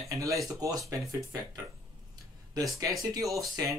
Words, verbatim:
analyze the cost benefit factor. The scarcity of sand